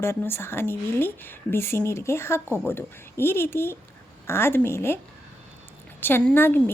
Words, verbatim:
ಪೌಡರ್ನೂ ಸಹ ನೀವು ಇಲ್ಲಿ ಬಿಸಿ ನೀರಿಗೆ ಹಾಕ್ಕೋಬೋದು. ಈ ರೀತಿ ಆದಮೇಲೆ ಚೆನ್ನಾಗಿ